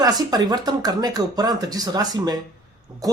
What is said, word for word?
राशि परिवर्तन करने के उपरांत जिस राशि में